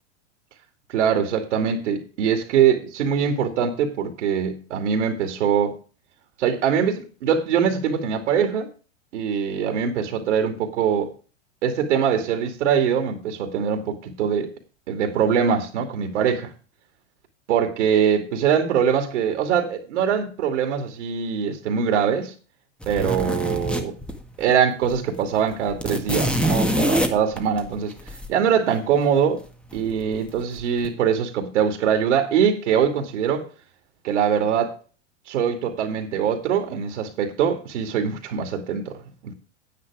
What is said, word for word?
Claro, exactamente. Y es que sí es muy importante porque a mí me empezó, o sea, a mí me- yo, yo en ese tiempo tenía pareja y a mí me empezó a traer un poco este tema de ser distraído, me empezó a tener un poquito de, de problemas, ¿no? Con mi pareja. Porque pues eran problemas que, o sea, no eran problemas así, este, muy graves, pero eran cosas que pasaban cada tres días, ¿no? O cada, cada semana, entonces ya no era tan cómodo y entonces sí, por eso es que opté a buscar ayuda y que hoy considero que la verdad soy totalmente otro en ese aspecto, sí soy mucho más atento.